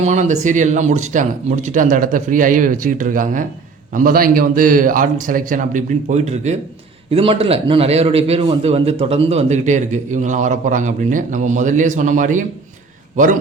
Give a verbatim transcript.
அந்த சீரியல்லாம் முடிச்சுட்டாங்க. முடிச்சுட்டு அந்த இடத்த ஃப்ரீயாகி வச்சுக்கிட்டு இருக்காங்க. நம்ம தான் இங்கே வந்து ஆர்ட் செலெக்ஷன் அப்படி இப்படின்னு போயிட்டுருக்கு. இது மட்டும் இல்லை, இன்னும் நிறையருடைய பேரும் வந்து வந்து தொடர்ந்து வந்துக்கிட்டே இருக்குது. இவங்கெல்லாம் வரப்போகிறாங்க அப்படின்னு நம்ம முதல்ல சொன்ன மாதிரி வரும்